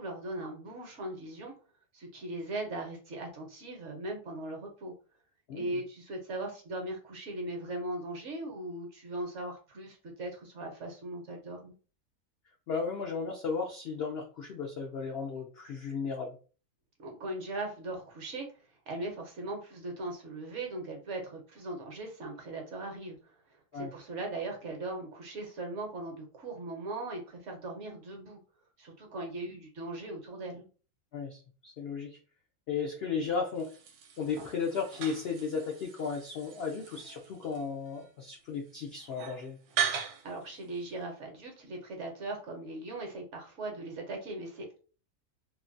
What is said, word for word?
leur donne un bon champ de vision, ce qui les aide à rester attentives, euh, même pendant leur repos. Et Mmh. tu souhaites savoir si dormir couché les met vraiment en danger ou tu veux en savoir plus peut-être sur la façon dont elles dorment? Bah, ouais, moi j'aimerais bien savoir si dormir couché, bah, ça va les rendre plus vulnérables. Donc, quand une girafe dort couchée, elle met forcément plus de temps à se lever, donc elle peut être plus en danger si un prédateur arrive. C'est Ouais. pour cela d'ailleurs qu'elles dorment couchées seulement pendant de courts moments et préfèrent dormir debout, surtout quand il y a eu du danger autour d'elles. Ouais, c'est c'est logique. Et est-ce que les girafes ont ont des prédateurs qui essaient de les attaquer quand elles sont adultes ou c'est surtout quand enfin, c'est surtout les petits qui sont en danger? Alors chez les girafes adultes, les prédateurs comme les lions essayent parfois de les attaquer, mais c'est